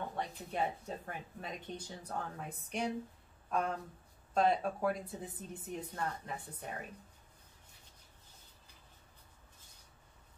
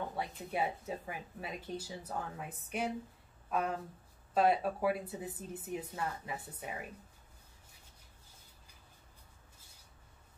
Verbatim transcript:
don't like to get different medications on my skin, um, but according to the C D C, it's not necessary.